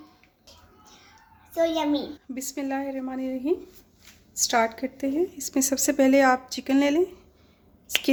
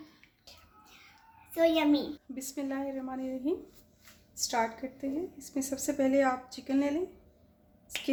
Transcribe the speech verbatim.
So yummy. बिस्मिल्लाहिर्रहमानिर्रहीम। Start करते हैं। इसमें सबसे पहले आप चिकन ले लें।